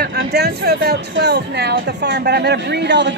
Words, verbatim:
I'm down to about twelve now at the farm, but I'm going to breed all the